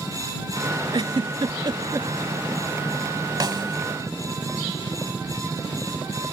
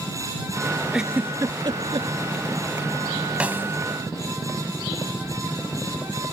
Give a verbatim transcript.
(no speech)